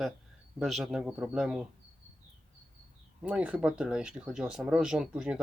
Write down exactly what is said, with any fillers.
bez żadnego problemu. No i chyba tyle, jeśli chodzi o sam rozrząd. Później